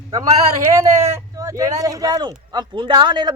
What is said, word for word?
તમારે હે ને એડા નહીં જાનું આમ ભૂંડા આવે ને એટલે